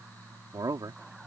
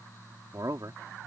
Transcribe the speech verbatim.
Moreover